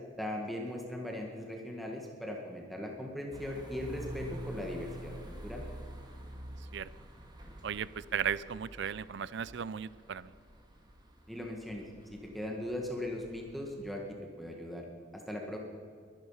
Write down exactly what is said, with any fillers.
También muestran variantes regionales para fomentar la comprensión y el respeto por la diversidad cultural. Cierto. Oye, pues te agradezco mucho, ¿eh? La información ha sido muy útil para mí. Ni lo menciones, si te quedan dudas sobre los mitos, yo aquí te puedo ayudar. Hasta la próxima.